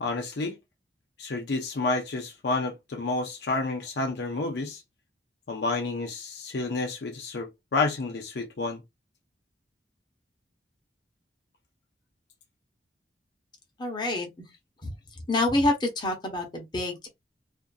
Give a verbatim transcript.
Honestly, Sir Deeds might just one of the most charming Sandler movies, combining his silliness with a surprisingly sweet one. All right. Now we have to talk about the big